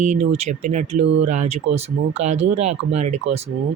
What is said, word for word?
నువ్వు చెప్పినట్లు రాజు కోసమూ కాదు రాకుమారుడి కోసమూ